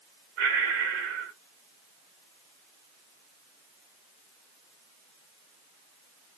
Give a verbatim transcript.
(no speech)